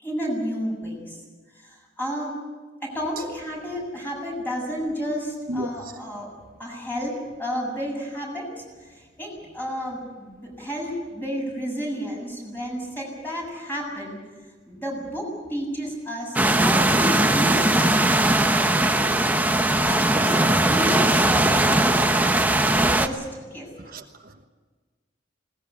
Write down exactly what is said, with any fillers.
in a new ways. Uh, atomic habit, habit doesn't just uh, uh, uh, help uh, build habits, it uh, b- help build resilience. When setback happen, the book teaches us how to rebound from them. That is its greatest gift.